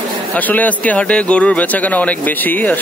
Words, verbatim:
আসলে আজকে হাটে গরুর বেচাকেনা অনেক বেশি।